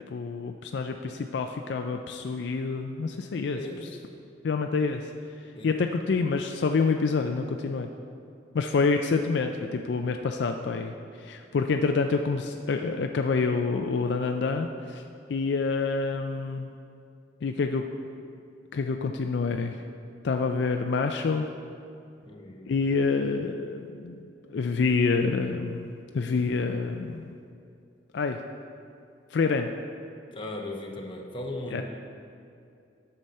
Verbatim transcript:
O personagem principal ficava possuído. Não sei se é esse, realmente é esse. E até curti, mas só vi um episódio, não continuei. Mas foi recentemente, tipo o mês passado, pai. Porque entretanto eu comecei, acabei o, o Dandadan e. Uh, e o que é que eu. O que é que eu continuei? Estava a ver Marshall e. Uh, vi. Uh, vi. Uh, ai. Freirene. Ah, eu vi também. Fala um. Yeah.